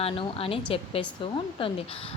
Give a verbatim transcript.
అని చెప్పేస్తూ ఉంటుంది.